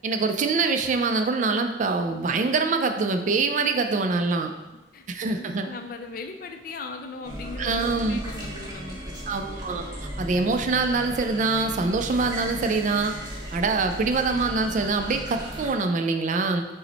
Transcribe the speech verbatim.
எனக்கு ஒரு சின்ன விஷயமா இருந்தா கூட நான்லாம் ப பயங்கரமா கத்துவேன். பேய் மாரி கத்துவேன் நான்லாம். நம்ம அத வெளிப்படுத்தியே ஆகணும் அப்படிங்கிற ஆ. ஒரு சுச்சுவேஷன் வந்துரும் நமக்கு. ஆமா. அது எமோஷனா இருந்தாலும் சரிதான், சந்தோஷமா இருந்தாலும் சரிதான், அட பிடிவாதமா இருந்தாலும் சரிதான், அப்படியே கத்துவோம் நம்ம இல்லைங்களா?